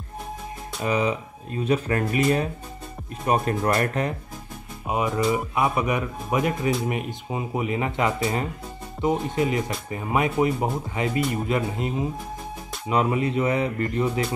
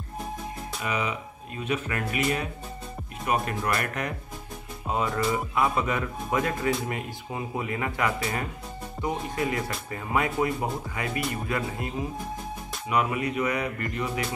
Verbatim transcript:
User friendly है, stock Android है, और आप अगर बजट रेंज में इस फ़ोन को लेना चाहते हैं तो इसे ले सकते हैं। मैं कोई बहुत हैवी यूज़र नहीं हूँ, नॉर्मली जो है वीडियो देखना